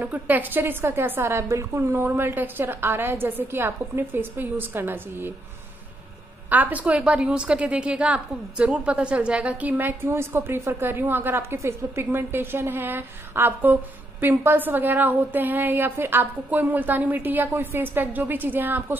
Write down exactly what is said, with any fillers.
क्योंकि टेक्सचर इसका कैसा आ रहा है, बिल्कुल नॉर्मल टेक्सचर आ रहा है जैसे कि आपको अपने फेस पे यूज करना चाहिए। आप इसको एक बार यूज करके देखिएगा, आपको जरूर पता चल जाएगा कि मैं क्यों इसको प्रीफर कर रही हूँ। अगर आपके फेस पे पिगमेंटेशन है, आपको पिंपल्स वगैरह होते हैं, या फिर आपको कोई मुल्तानी मिट्टी या कोई फेस पैक जो भी चीजें हैं आपको